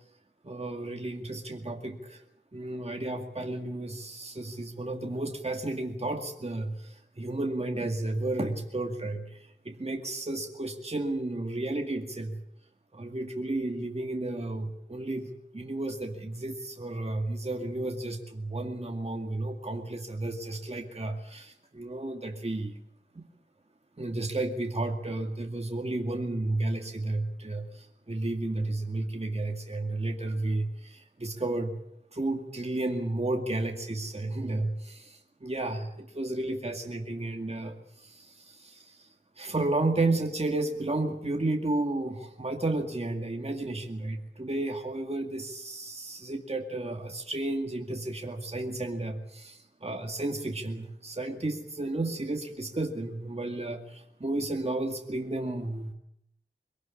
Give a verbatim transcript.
A really interesting topic. Mm, idea of parallel universes is one of the most fascinating thoughts the human mind has ever explored. Right, it makes us question reality itself. Are we truly living in the only universe that exists, or uh, is our universe just one among you know countless others? Just like uh, you know that we just like we thought uh, there was only one galaxy that uh, we live in, that is the Milky Way galaxy, and later we discovered two trillion more galaxies, and uh, yeah, it was really fascinating. And uh, for a long time, such ideas belonged purely to mythology and imagination. Right today, however, this sit at uh, a strange intersection of science and uh, uh, science fiction. Scientists, you know, seriously discuss them, while uh, movies and novels bring them